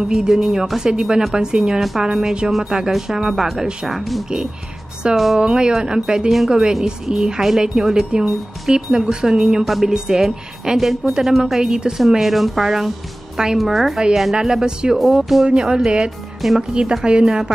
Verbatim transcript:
video ninyo. Kasi di ba napansin nyo na para medyo matagal siya, mabagal siya. Okay. So, ngayon, ang pwede nyo gawin is i-highlight nyo ulit yung clip na gusto ninyong pabilisin. And then, punta naman kayo dito sa mayroon parang timer. Ayan, lalabas yung tool niya ulit. May makikita kayo na